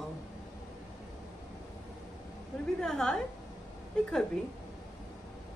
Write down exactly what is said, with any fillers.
Would it be that high? It could be.